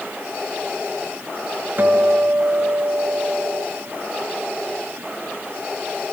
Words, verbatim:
(no speech)